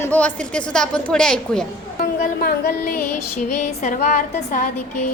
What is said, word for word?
अनुभव असतील ते सुद्धा आपण थोडे ऐकूया. मंगल मांगल्ये शिवे सर्वार्थ साधिके